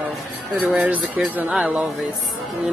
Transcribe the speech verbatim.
Everywhere is the curtain. I love it. You